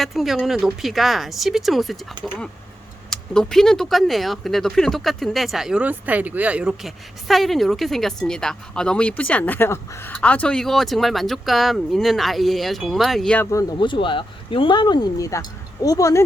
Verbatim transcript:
같은 경우는 높이가 십이 점 오 센티미터. 높이는 똑같네요. 근데 높이는 똑같은데, 자, 요런 스타일이고요. 요렇게. 스타일은 요렇게 생겼습니다. 아, 너무 이쁘지 않나요? 아, 저 이거 정말 만족감 있는 아이예요. 정말 이 합은 너무 좋아요. 육만 원입니다. 오 번은